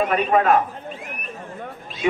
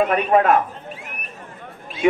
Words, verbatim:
खारीकवाडा